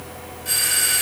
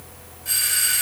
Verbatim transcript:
(no speech)